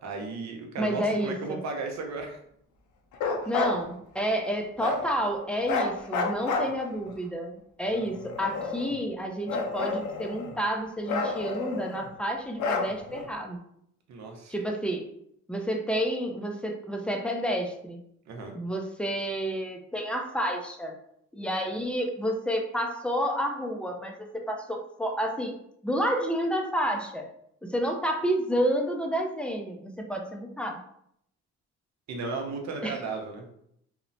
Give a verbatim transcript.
Aí o cara, Mas nossa, é como é que eu vou isso. pagar isso agora? Não, é, é total, é isso, não tenha dúvida. É isso. Aqui a gente pode ser multado se a gente anda na faixa de pedestre errado. Nossa. Tipo assim, você tem, você, você é pedestre, Aham. você tem a faixa, e aí você passou a rua, mas você passou fo- assim, do ladinho da faixa. Você não tá pisando no desenho, você pode ser multado. E não é uma multa agradável, né?